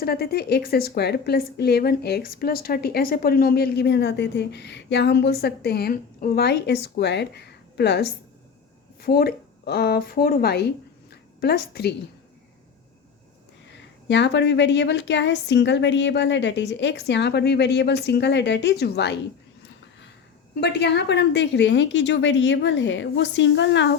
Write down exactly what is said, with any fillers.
रहते थे x square plus eleven x plus thirty, ऐसे पॉलिनोमियल गिवन रहते थे। या हम बोल सकते हैं Y square plus four four Y plus three. यहाँ पर भी वेरिएबल क्या है, सिंगल वेरिएबल है, डेट इज एक्स। यहाँ पर भी वेरिएबल सिंगल है, डेट इज वाई। बट यहाँ पर हम देख रहे हैं कि जो वेरिएबल है वो सिंगल ना हो